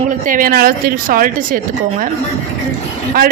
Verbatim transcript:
உங்களுக்கு தேவையான அளவு திருப்பி சால்ட்டு சேர்த்துக்கோங்க.